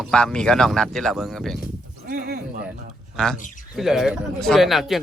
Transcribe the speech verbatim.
ปาล์มมีก็น้องนัดที่ละเบิ่งเพียงฮะคืออะไรผู้ใดหนักเกี่ยง